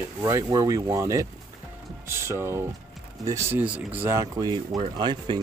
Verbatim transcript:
right where we want it. So this is exactly where I think